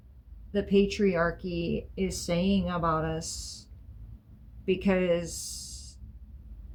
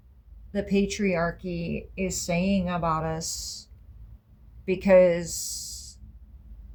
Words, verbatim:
the patriarchy is saying about us, because